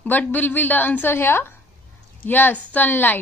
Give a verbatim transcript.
What will be the answer here? Yes, sunlight.